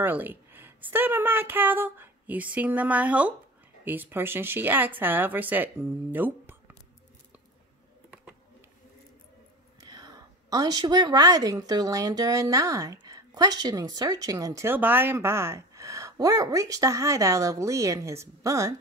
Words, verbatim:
early. Stubborn my cattle, you seen them, I hope. Each person she asked, however, said nope. On she went riding through lander and nigh, questioning, searching until by and by, where it reached the hideout of Lee and his bunch,